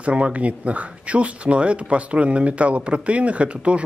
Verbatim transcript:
электромагнитных чувств, но это построено на металлопротеинах, это тоже